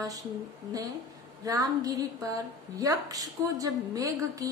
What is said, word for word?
ने रामगिरी पर यक्ष को जब मेघ की